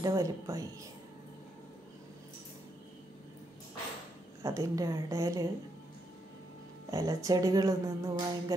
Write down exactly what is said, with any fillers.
വലിപ്പമായി. അതിൻ്റെ ഇടയിൽ ഇലച്ചെടികളിൽ നിന്ന് ഭയങ്കര